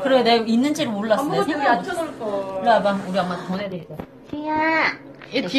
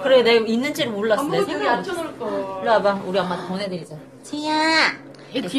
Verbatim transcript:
그래, 내가 있는지를 몰랐어. 아무것도 안 쳐놓을 거. 일로 와봐. 우리 엄마 보내드리자. 지야.